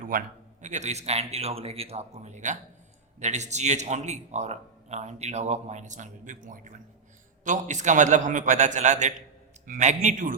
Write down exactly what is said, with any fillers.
One. Okay, तो इसका anti log लेके तो आपको मिलेगा that is ji H only और anti log of minus one will be point one. तो इसका मतलब हमें पता चला दैट मैग्नीट्यूड